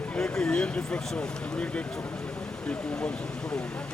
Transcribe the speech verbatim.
లేక ఏం reflection immediate ఈ టూ మంత్స్ కూడా